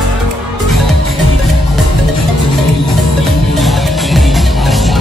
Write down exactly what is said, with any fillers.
(no speech)